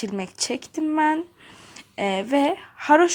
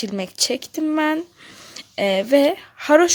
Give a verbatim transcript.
ilmek çektim ben. Ee, ve haroşa